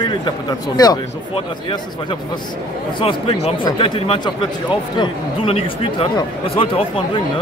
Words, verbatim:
Fehlinterpretation ja. gesehen. Sofort als erstes, weil ich habe was, was soll das bringen? Warum stellt ja. die Mannschaft plötzlich auf, die ja. so noch nie gespielt hat? Ja. Was sollte Hoffmann bringen? Ne?